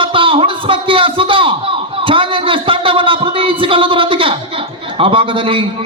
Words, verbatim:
ಹುಣಿಸ್ಬಕ್ಕಿಯ Sudha Challengers ತಂಡವನ್ನ ಪ್ರತಿನಿಧಿಸಿಕೊಳ್ಳುವುದರೊಂದಿಗೆ ಆ ಭಾಗದಲ್ಲಿ